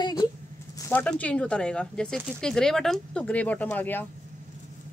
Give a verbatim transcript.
रहेगी, bottom change होता रहेगा। जैसे किसके ग्रे बटन तो ग्रे बॉटम आ गया,